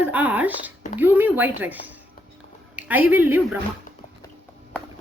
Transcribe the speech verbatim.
Asked, give me white rice. I will leave Brahma.